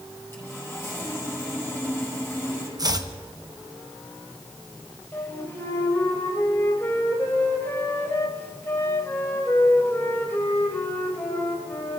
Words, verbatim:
(no speech)